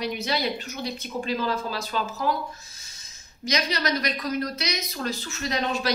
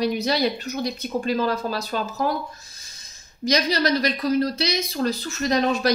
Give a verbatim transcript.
Vénusien, il y a toujours des petits compléments d'informations à prendre. Bienvenue à ma nouvelle communauté sur le souffle d'un ange.